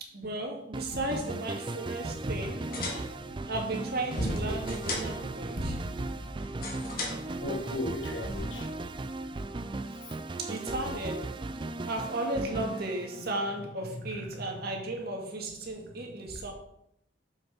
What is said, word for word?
Well, besides the mindfulness thing, I've been trying to learn new Oh, good. Italian. I've always loved the sound of it, and I dream of visiting Italy some.